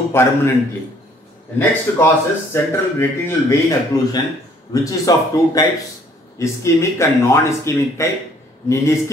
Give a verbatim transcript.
permanently. The next cause is central retinal vein occlusion, which is of two types, ischemic and non-ischemic type. In